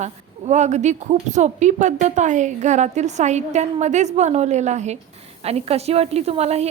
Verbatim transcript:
व अगदी खूप सोपी पद्धत आहे, घरातील साहित्यांमध्येच बनवलेलं आहे. आणि कशी वाटली तुम्हाला ही